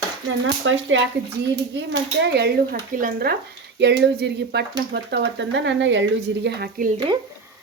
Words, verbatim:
ನಾನು ಫಸ್ಟ್ ಯಾಕೆ ಜೀರಿಗೆ ಮತ್ತು ಎಳ್ಳು ಹಾಕಿಲ್ಲ ಅಂದ್ರೆ ಎಳ್ಳು ಜೀರಿಗೆ ಪಟ್ನ ಹೊತ್ತ ಹೊತ್ತಂದ ನಾನು ಎಳ್ಳು ಜೀರಿಗೆ ಹಾಕಿಲ್ಲ ರೀ.